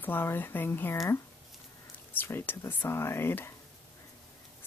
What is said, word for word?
flower thing here, straight to the side.